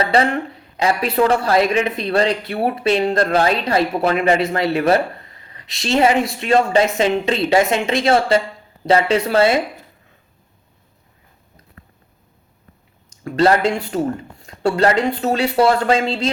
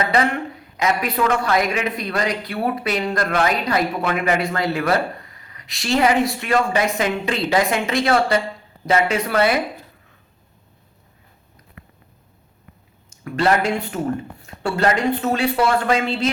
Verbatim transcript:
sudden episode of high grade fever, acute pain in the right hypochondrium, that is my liver. She had history of dysentery. Dysentery क्या होता है? That is my blood in stool. So blood in stool is caused by maybe